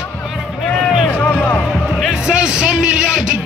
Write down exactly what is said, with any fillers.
et cinq cents milliards de